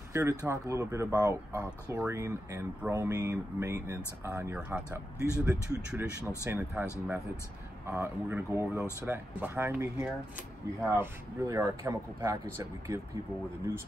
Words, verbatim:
Here to talk a little bit about uh, chlorine and bromine maintenance on your hot tub. These are the two traditional sanitizing methods, uh, and we're going to go over those today. Behind me here, we have really our chemical package that we give people with a new